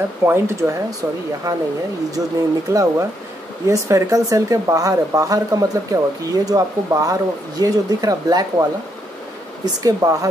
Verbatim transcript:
Point जो है, sorry यहाँ नहीं है, ये जो निकला हुआ ये स्फेरिकल सेल के बाहर है। बाहर का मतलब क्या हुआ कि ये जो आपको बाहर ये जो दिख रहा ब्लैक वाला, इसके बाहर